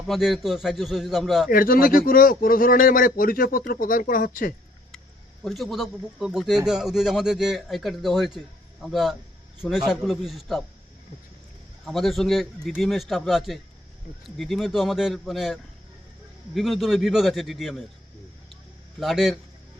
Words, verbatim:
আপনাদের তো সাহায্য সহযোগিতা আমরা এর জন্য কি কোনো কোনো ধরনের মানে পরিচয়পত্র প্রদান করা হচ্ছে? পরিচয় বলতে ওদের আমাদের যে আই কার্ড দেওয়া হয়েছে, আমরা সোনাই সার্কেল অফিস স্টাফ, আমাদের সঙ্গে ডিডিএম এর স্টাফরা আছে। ডিডিএম এর তো আমাদের মানে বিভিন্ন ধরনের বিভাগ আছে। ডিডিএম এর ফ্লাডের